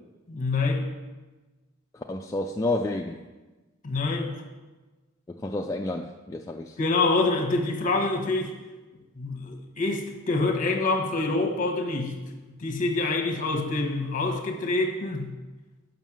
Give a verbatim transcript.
Nein. Kommst du aus Norwegen? Nein. Du kommst aus England, jetzt habe ich es. Genau, oder? Die Frage natürlich, ist, gehört England zu Europa oder nicht? Die sind ja eigentlich aus dem ausgetreten.